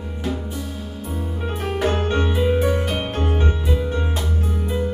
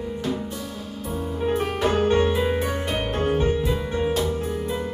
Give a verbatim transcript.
(no speech)